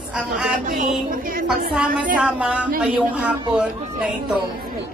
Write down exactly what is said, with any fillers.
ang ating pagsama-sama ngayong hapon na ito.